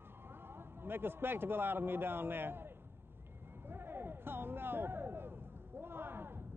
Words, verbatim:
Make a spectacle out of me down there. Oh no.